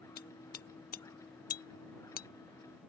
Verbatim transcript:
(no speech)